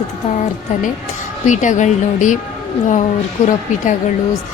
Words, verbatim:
ಸುತ್ತಾ ಇರ್ತಾನೆ. ಪೀಠಗಳು ನೋಡಿ, ಅವ್ರು ಕೂರೋ ಪೀಠಗಳು